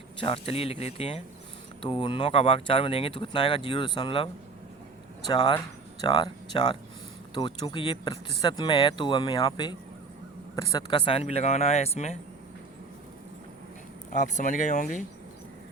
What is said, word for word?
चार। चलिए लिख लेते हैं। तो नौ का भाग चार में देंगे तो कितना आएगा, जीरो दशमलव चार चार चार। तो चूँकि ये प्रतिशत में है तो हमें यहाँ पे प्रतिशत का साइन भी लगाना है इसमें, आप समझ गए होंगे।